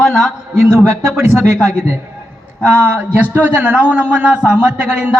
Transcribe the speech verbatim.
ಇಂದು ವ್ಯಕ್ತಪಡಿಸಬೇಕಾಗಿದೆ. ಎಷ್ಟೋ ಜನ ನಾವು ನಮ್ಮನ್ನ ಸಾಮರ್ಥ್ಯಗಳಿಂದ